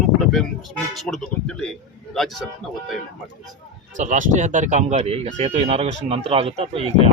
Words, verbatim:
ಕೂಡ ಬೇಗ ಮುಗಿಸ್ಕೊಡ್ಬೇಕು ಅಂತೇಳಿ ರಾಜ್ಯ ಸರ್ಕಾರ ನಾವು ಒತ್ತಾಯ ಮಾಡ್ತೀವಿ ಸರ್. ರಾಷ್ಟ್ರೀಯ ಹೆದ್ದಾರಿ ಕಾಮಗಾರಿ ಈಗ ಸೇತುವೆ ಇನಾಗ್ರೇಷನ್ ನಂತರ ಆಗುತ್ತಾ ಅಥವಾ ಈಗ